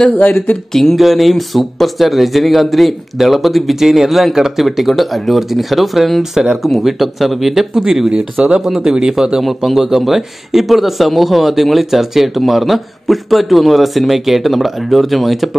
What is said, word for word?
കാര്യത്തിൽ കിങ്കനെയും super star രജനീകാന്തിനെയും Thalapathy വിജയനെ എല്ലാം കടത്തി വെട്ടിക്കൊണ്ട് അല്ലു അർജുൻ. ഹലോ ഫ്രണ്ട്സ്, എല്ലാവർക്കും മൂവി ടോക്സ് റിവ്യൂവിന്റെ പുതിയൊരു വീഡിയോ ആയിട്ട് സാധാ പന്നത്തെ വീഡിയോ ഭാഗത്ത് നമ്മൾ പങ്കുവെക്കാൻ പോകുന്നത് ഇപ്പോഴത്തെ സമൂഹ മാധ്യമങ്ങളിൽ ചർച്ചയായിട്ട് മാറുന്ന പുഷ്പ ടു എന്ന് പറയുന്ന സിനിമയ്ക്കായിട്ട് നമ്മുടെ അല്ലു അർജുൻ വാങ്ങിച്ച